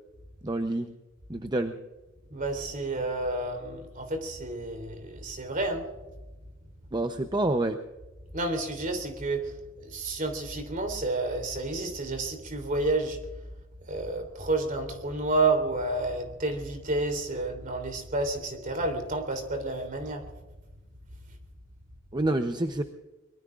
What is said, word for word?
dans le lit d'hôpital? Bah, c'est. Euh, en fait, c'est. C'est vrai, hein. Bah, on sait pas en vrai. Non, mais ce que je veux dire, c'est que scientifiquement, ça, ça existe. C'est-à-dire, si tu voyages euh, proche d'un trou noir ou à telle vitesse euh, dans l'espace, et cetera, le temps passe pas de la même manière. Oui, non, mais je sais que c'est